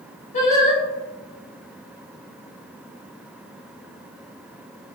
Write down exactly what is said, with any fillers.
(no speech)